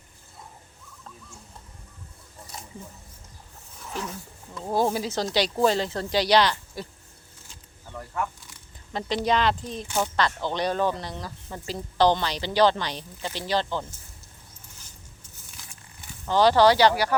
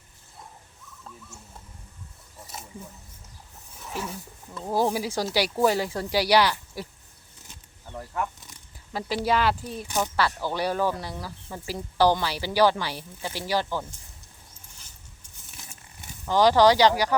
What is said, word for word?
โอ้ไม่ได้สนใจกล้วยเลยสนใจหญ้าอร่อยครับมันเป็นหญ้าที่เขาตัดออกแล้วรอบนึงเนาะมันเป็นตอใหม่เป็นยอดใหม่จะเป็นยอดอ่อนอ๋อถอยอยากอยากเข้า